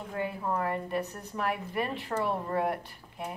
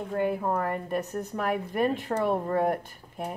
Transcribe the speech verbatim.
Greyhorn. This is my ventral root. Okay.